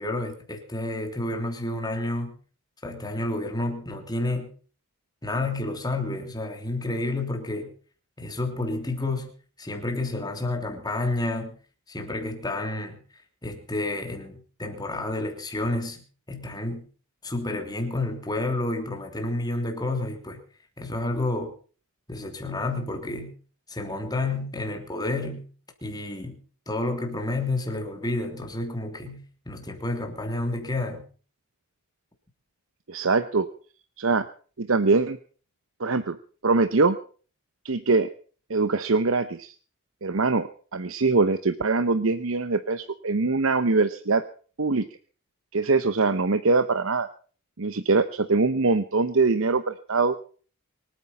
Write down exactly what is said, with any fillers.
Pero este, este gobierno ha sido un año, o sea, este año el gobierno no tiene nada que lo salve. O sea, es increíble porque esos políticos, siempre que se lanza la campaña, siempre que están este, en temporada de elecciones, están súper bien con el pueblo y prometen un millón de cosas. Y pues eso es algo decepcionante porque se montan en el poder y todo lo que prometen se les olvida. Entonces, como que en los tiempos de campaña, ¿dónde queda? Exacto. O sea, y también, por ejemplo, prometió que, que educación gratis. Hermano, a mis hijos les estoy pagando diez millones de pesos en una universidad pública. ¿Qué es eso? O sea, no me queda para nada. Ni siquiera, o sea, tengo un montón de dinero prestado